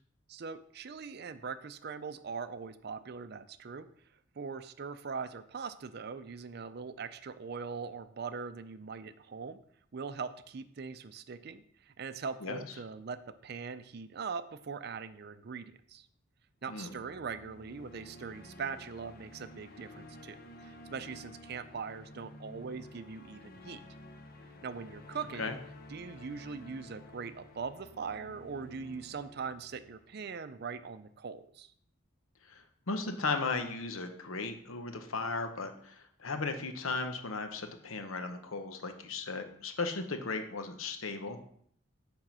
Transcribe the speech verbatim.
So chili and breakfast scrambles are always popular, that's true. For stir fries or pasta though, using a little extra oil or butter than you might at home will help to keep things from sticking, and it's helpful Yes. to let the pan heat up before adding your ingredients. Now, Mm. stirring regularly with a sturdy spatula makes a big difference too, especially since campfires don't always give you even heat. Now, when you're cooking, Okay. do you usually use a grate above the fire, or do you sometimes set your pan right on the coals? Most of the time I use a grate over the fire, but it happened a few times when I've set the pan right on the coals, like you said, especially if the grate wasn't stable.